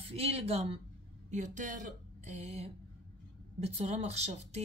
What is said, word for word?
להפעיל גם יותר אה, בצורה מחשבתית.